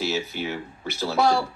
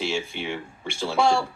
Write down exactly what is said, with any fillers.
See if you were still interested. Well,